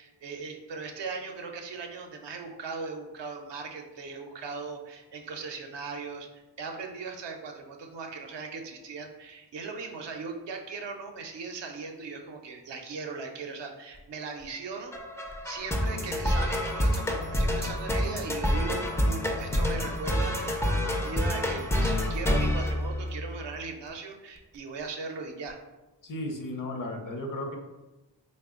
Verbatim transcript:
Eh, eh, pero este año creo que ha sido el año donde más he buscado, he buscado en marketing, he buscado en concesionarios, he aprendido hasta de cuatrimotos nuevas que no sabía que existían. Y es lo mismo, o sea, yo ya quiero o no, me siguen saliendo y yo es como que la quiero, la quiero, o sea, me la visiono siempre que me sale, yo estoy pensando en ella y digo, esto me recuerda, y yo que quiero mi cuatrimoto, quiero mejorar el gimnasio y voy a hacerlo y ya. Sí, sí, no, la verdad yo creo que